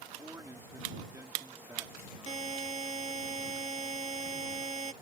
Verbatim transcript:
Four Newton, Jensen's back.